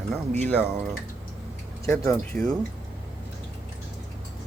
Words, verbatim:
နော်မီးလောင်ချက်သွန်ဖြူ